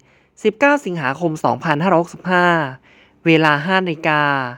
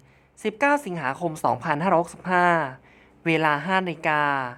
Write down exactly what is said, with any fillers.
สิบเก้าสิงหาคมสองพันห้าร้อยหกสิบห้าเวลาห้านาฬิกา